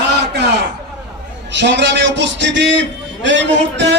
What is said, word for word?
সংগ্রামী উপস্থিতি এই মুহূর্তে